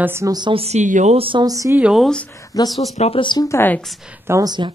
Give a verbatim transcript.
Se não são C E Os, são C E Os das suas próprias fintechs. Então, assim,